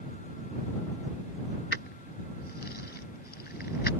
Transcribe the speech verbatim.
(no speech)